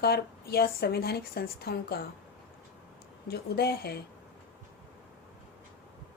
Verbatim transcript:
सरकार या संवैधानिक संस्थाओं का जो उदय है